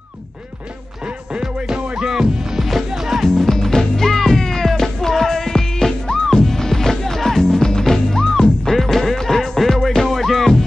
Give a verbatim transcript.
Here we go again. Yeah, boy. Here, here, here, here we go again.